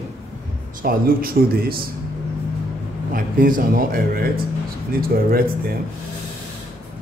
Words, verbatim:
So I look through this. My pins are not erect, so I need to erect them.